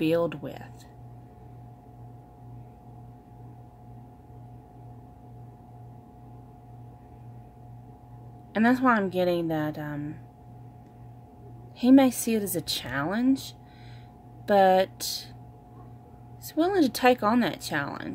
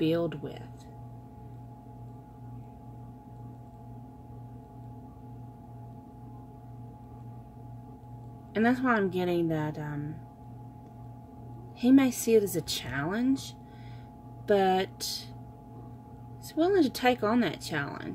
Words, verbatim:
filled with. And that's why I'm getting that um, he may see it as a challenge, but he's willing to take on that challenge.